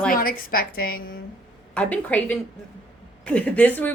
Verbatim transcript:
Like, not expecting. I've been craving this movie